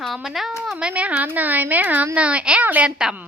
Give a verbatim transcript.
หอมมาเนาะไม่แม่หอมหน่อยแม่หอมหน่อยแอวแลนต่ำ